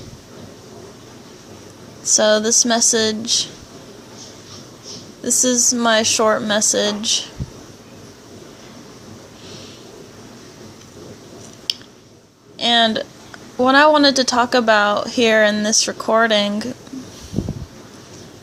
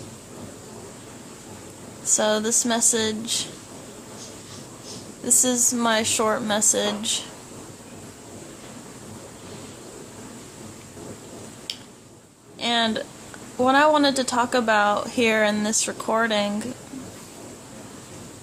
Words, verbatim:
So this message, this is my short message. And what I wanted to talk about here in this recording